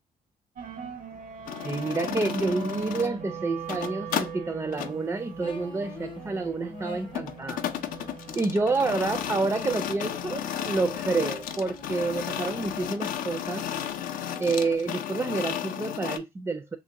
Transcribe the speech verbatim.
Eh, mira que yo viví durante seis años cerquita a una laguna y todo el mundo decía que esa laguna estaba encantada. Y yo la verdad, ahora que lo pienso, lo creo, porque me pasaron muchísimas cosas. Eh, yo por lo general sufro de parálisis del sueño